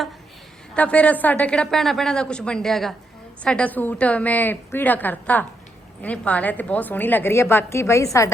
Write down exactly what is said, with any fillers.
ਤਾਂ ਫਿਰ ਸਾਡਾ ਕਿਹੜਾ ਭੈਣਾਂ ਭੈਣਾਂ ਦਾ ਕੁਝ ਵੰਡਿਆਗਾ। ਸਾਡਾ ਸੂਟ ਮੈਂ ਪੀੜਾ ਕਰਤਾ, ਇਹਨੇ ਪਾ ਲਿਆ ਤੇ ਬਹੁਤ ਸੋਹਣੀ ਲੱਗ ਰਹੀ ਹੈ। ਬਾਕੀ ਬਈ ਸਾਡਾ